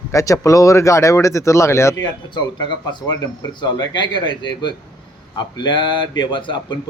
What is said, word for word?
काय चप्पल वगैरे गाड्या वगैरे तिथं लागल्या. आता चौथा का पाचवा डंपर चालू आहे, काय करायचंय बघ. आपल्या देवाचं आपण